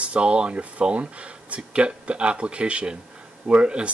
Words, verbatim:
install on your phone to get the application, where